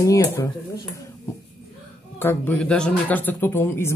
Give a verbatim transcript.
Нету. Как бы даже, мне кажется, кто-то из